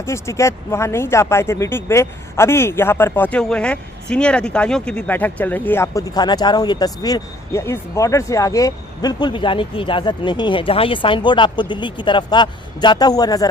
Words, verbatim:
राकेश टिकैत वहां नहीं जा पाए थे मीटिंग में, अभी यहां पर पहुंचे हुए हैं। सीनियर अधिकारियों की भी बैठक चल रही है। आपको दिखाना चाह रहा हूं ये तस्वीर। या इस बॉर्डर से आगे बिल्कुल भी जाने की इजाज़त नहीं है। जहां ये साइन बोर्ड आपको दिल्ली की तरफ का जाता हुआ नजर